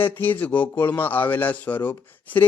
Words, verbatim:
થી જ ગોકુળમાં આવેલા સ્વરૂપ શ્રી